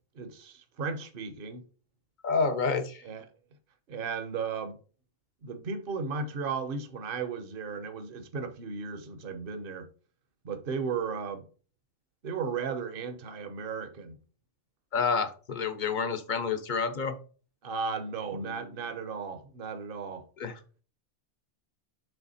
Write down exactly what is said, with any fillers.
it's French speaking. Oh, right. And, and uh, the people in Montreal, at least when I was there, and it was, it's been a few years since I've been there, but they were, uh, they were rather anti-American. Ah, so they, they weren't as friendly as Toronto? Uh, no, not, not at all. Not at all.